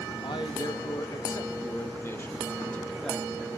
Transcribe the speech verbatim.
I therefore accept your invitation to defect